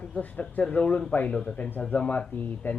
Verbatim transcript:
structure जवळून पाहिलं होतं, त्यांच्या जमाती,